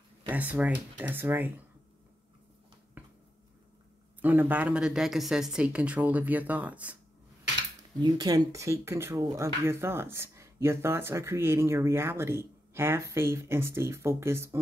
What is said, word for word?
That's right. That's right. On the bottom of the deck, it says take control of your thoughts. You can take control of your thoughts. Your thoughts are creating your reality. Have faith and stay focused on